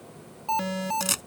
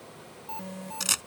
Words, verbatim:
(no speech)